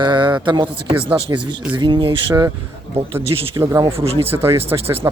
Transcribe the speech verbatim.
Ten motocykl jest znacznie zwinniejszy, bo to dziesięć kilogramów różnicy to jest coś, co jest naprawdę